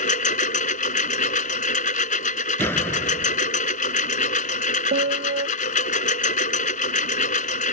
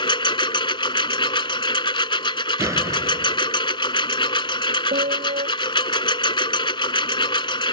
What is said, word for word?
(no speech)